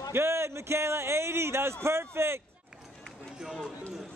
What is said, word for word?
Good, Michaela, eighty. That was perfect.